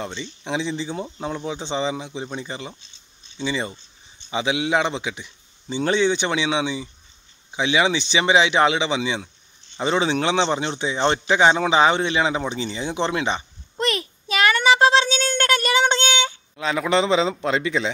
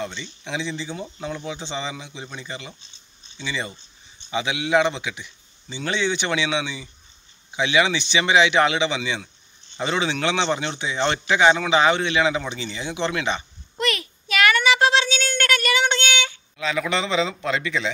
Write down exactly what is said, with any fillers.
അവർ അങ്ങനെ ചിന്തിക്കുമ്പോൾ നമ്മളെപ്പോലത്തെ സാധാരണ കൂലിപ്പണിക്കാരെല്ലാം ഇങ്ങനെയാവും. അതെല്ലാം അവിടെ വെക്കട്ട്. നിങ്ങൾ ചെയ്ത് വെച്ച പണി എന്നാന്ന്, കല്യാണം നിശ്ചയംബരമായിട്ട് ആളുടെ വന്നെയാണ്. അവരോട് നിങ്ങളെന്നാ പറഞ്ഞു കൊടുത്തേ. ആ ഒറ്റ കാരണം കൊണ്ട് ആ ഒരു കല്യാണം എൻ്റെ മുടങ്ങിനി. അത് നിങ്ങൾക്ക് ഓർമ്മയുണ്ടാ? നിങ്ങൾ എന്നെ കൊണ്ടൊന്നും പറയാൻ പറയിപ്പിക്കല്ലേ.